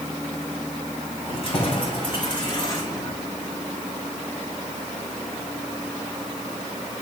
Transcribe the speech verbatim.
(no speech)